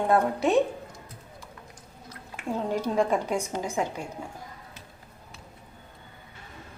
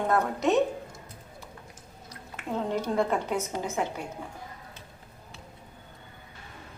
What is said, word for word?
కాబట్టి ఈ రెండింటిలో కలిపేసుకుంటే సరిపోతుంది.